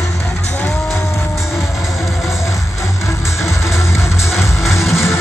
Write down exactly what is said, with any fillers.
(no speech)